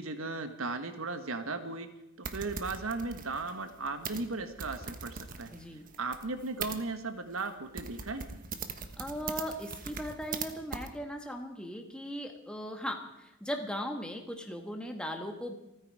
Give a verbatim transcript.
जगह दालें थोड़ा ज़्यादा बोए तो फिर बाजार में दाम और आमदनी पर इसका असर पड़ सकता है। जी। आपने अपने गांव में ऐसा बदलाव होते देखा है? अ, इसकी बात आई है तो मैं कहना चाहूँगी कि अ, हाँ, जब गाँव में कुछ लोगों ने दालों को